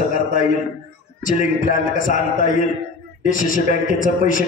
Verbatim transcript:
करता येईल, chilling plant कसा आणता येईल, डीसीसी बँकेचे पैसे